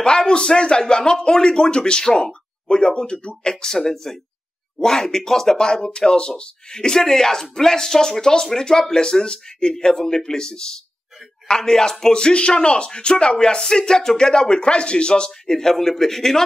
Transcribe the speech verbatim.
The Bible says that you are not only going to be strong, but you are going to do excellent things. Why? Because the Bible tells us. He said he has blessed us with all spiritual blessings in heavenly places. And he has positioned us so that we are seated together with Christ Jesus in heavenly places. In